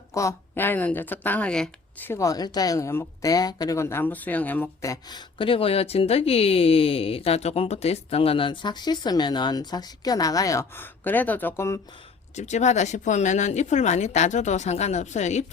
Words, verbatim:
고 야이는 이제 적당하게 치고 일자형 애목대 그리고 나무 수형 애목대 그리고 요 진드기가 조금 붙어 있었던 거는 싹 씻으면은 싹 씻겨 나가요. 그래도 조금 찝찝하다 싶으면은 잎을 많이 따줘도 상관없어요. 잎